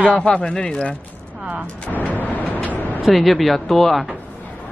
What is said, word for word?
刚划分这里的啊，这里就比较多啊。